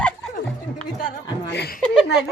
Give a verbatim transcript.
Ano, ano?